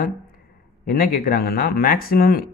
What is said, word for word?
என்ன கேக்குறாங்கன்னா maximum